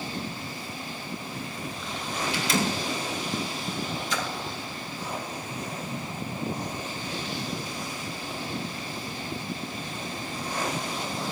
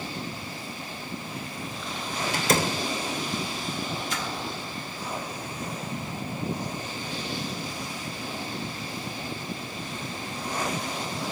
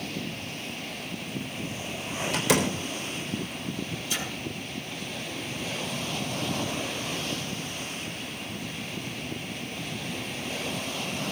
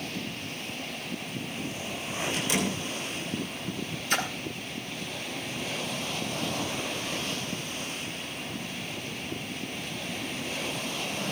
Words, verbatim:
(no speech)